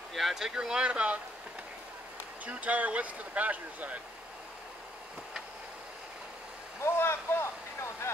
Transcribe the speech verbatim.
Yeah, take your line about two tire widths to the passenger side. Moab Buck, he knows that.